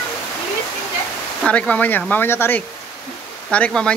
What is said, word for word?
Tarik mamanya, mamanya tarik. Tarik mamanya.